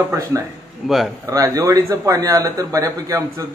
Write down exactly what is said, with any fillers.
प्रश्न आहे बर राजेवाडीचं पाणी आलं तर बऱ्यापैकी आमचं